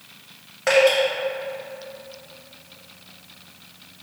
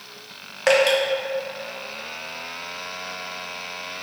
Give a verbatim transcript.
(no speech)